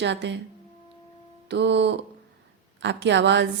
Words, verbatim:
जाते हैं। तो आपकी आवाज़